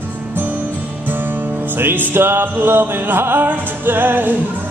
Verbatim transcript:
Say stop loving hard today.